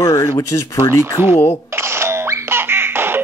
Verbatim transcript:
word, which is pretty cool.